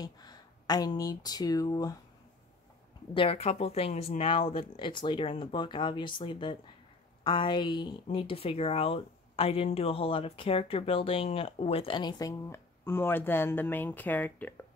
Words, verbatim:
I need to, there are a couple things now that it's later in the book, obviously, that I need to figure out. I didn't do a whole lot of character building with anything more than the main character,